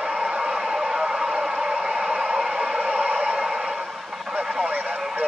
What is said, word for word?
(no speech)